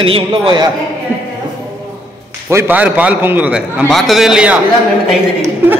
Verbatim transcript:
நீ உள்ள போயா போய் பாரு பால் பொங்குறத நான் பார்த்ததே இல்லையா